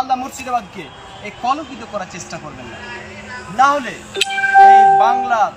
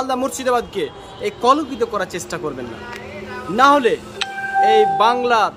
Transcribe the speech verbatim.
মালদা মুর্শিদাবাদকে এই কলঙ্কিত করার চেষ্টা করবেন না, না হলে এই বাংলা